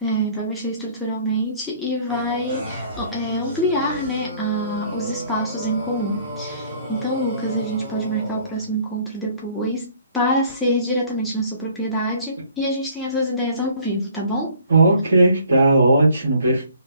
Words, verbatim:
É, vai mexer estruturalmente e vai a eh, ampliar, né, a os espaços em comum. Então, Lucas, a gente pode marcar o próximo encontro depois, para ser diretamente na sua propriedade, e a gente tem essas ideias ao vivo, tá bom? Ok, tá ótimo.